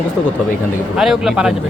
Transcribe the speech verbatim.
মুখস্থ করতে হবে এখান থেকে, আরে ওগুলো পারা যাবে।